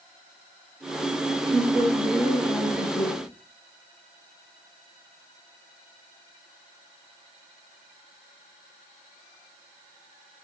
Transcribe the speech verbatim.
People really want to do.